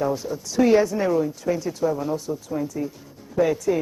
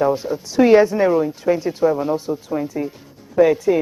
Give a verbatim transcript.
That was uh, two years in a row in twenty twelve and also twenty thirteen.